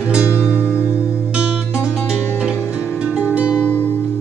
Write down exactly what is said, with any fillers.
(no speech)